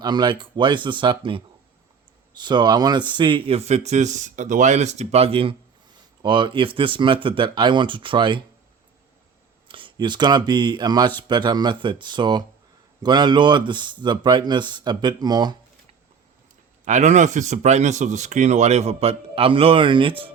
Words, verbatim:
I'm like, why is this happening? So I want to see if it is the wireless debugging or if this method that I want to try is going to be a much better method. So I'm going to lower this, the brightness a bit more. I don't know if it's the brightness of the screen or whatever, but I'm lowering it.